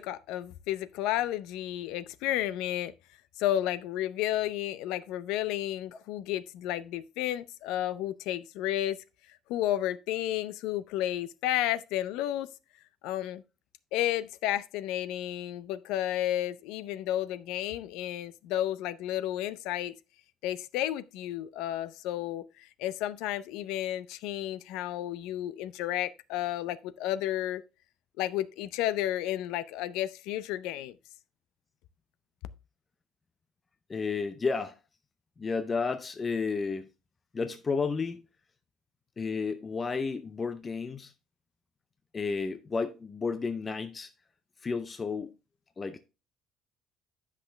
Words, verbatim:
a physicology experiment. So like revealing like revealing who gets like defense, uh who takes risk, who overthinks, who plays fast and loose. Um it's fascinating because even though the game ends, those like little insights, they stay with you. Uh so and sometimes even change how you interact uh like with other like with each other in like I guess future games. Uh, yeah, yeah, that's uh, that's probably uh, why board games, uh, why board game nights feel so like